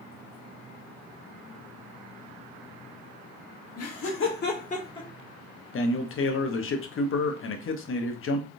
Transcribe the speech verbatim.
Daniel Taylor, the ship's cooper, and a kid's native jump